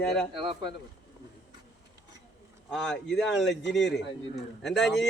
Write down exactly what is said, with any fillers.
ആ ഇതാണല്ലോ എഞ്ചിനീയർ. എന്താ എഞ്ചിനീയർ?